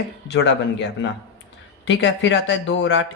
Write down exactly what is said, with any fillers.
जोड़ा बन गया अपना। ठीक है, फिर आता है दो और आठ